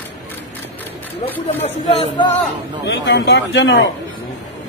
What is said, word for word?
Welcome back, General.